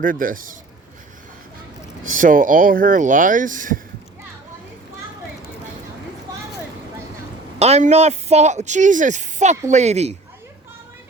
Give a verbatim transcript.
Did this. So all her lies. Yeah, well, he's following me right now. He's following me right now. I'm not fo- Jesus, fuck, lady. Are you following